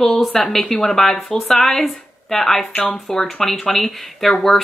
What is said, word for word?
that make me want to buy the full size that I filmed for twenty twenty. There were